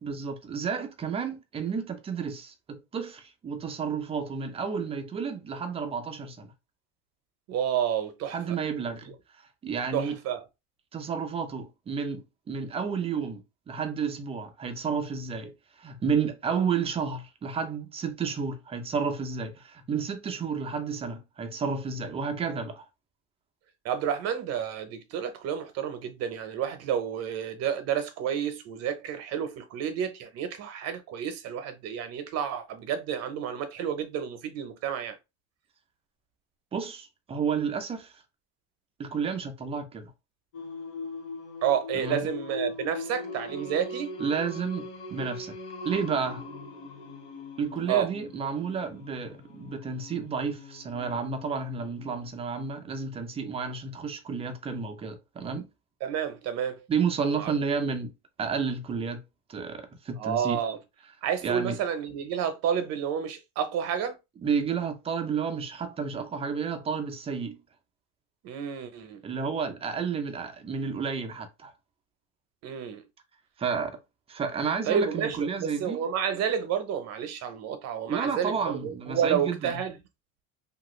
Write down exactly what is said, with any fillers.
بالظبط. زائد كمان ان انت بتدرس الطفل وتصرفاته من اول ما يتولد لحد أربعتاشر سنة، واو لحد ما تحفة يبلغ. يعني تحفة. تصرفاته من من اول يوم لحد اسبوع هيتصرف ازاي، من اول شهر لحد ست شهور هيتصرف ازاي، من ست شهور لحد سنة هيتصرف ازاي، وهكذا بقى. يا عبد الرحمن ده دي طلعت كلية محترمة جدا، يعني الواحد لو د- درس كويس وذاكر حلو في الكلية ديت يعني يطلع حاجة كويسة، الواحد يعني يطلع بجد عنده معلومات حلوة جدا ومفيد للمجتمع يعني. بص، هو للأسف الكلية مش هتطلعك كده. اه إيه، تمام. لازم بنفسك تعليم ذاتي. لازم بنفسك. ليه بقى؟ الكلية اه دي معمولة ب... بتنسيق ضعيف في الثانوية العامة. طبعا احنا لما نطلع من ثانوية عامة لازم تنسيق معين عشان تخش كليات قمة وكده. تمام. تمام تمام. دي مصنفة إن عارف. هي من أقل الكليات آه، في التنسيق. اه عايز تقول يعني مثلا ان يجي لها الطالب اللي هو مش اقوى حاجة. بيجي لها الطالب اللي هو مش حتى مش أقوى حاجة، بيجي لها الطالب السيء امم اللي هو الأقل من من القليل حتى. امم ف... فأنا عايز أقول طيب لك إن ماشي، كلية زي بس دي. ومع ذلك برضه معلش على المقاطعة، لا ومع لا ذلك طبعا، برضه ده هو مساعيد لو جدا. اجتهد